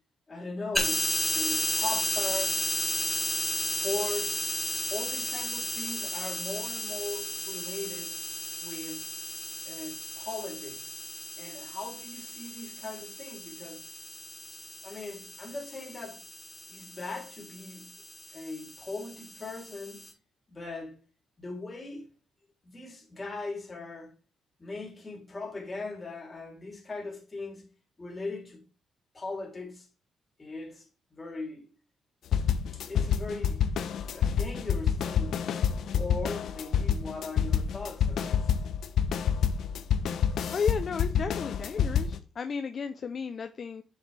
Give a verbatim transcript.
I don't know, uh, pop stars, sports, all these kinds of things are more and more related with uh, politics. And how do you see these kinds of things? Because, I mean, I'm not saying that it's bad to be a politic person, but the way these guys are making propaganda and these kind of things related to politics, it's very it's a very dangerous thing. Or maybe what are your thoughts on this? Oh yeah, no, it's definitely dangerous. I mean, again, to me, nothing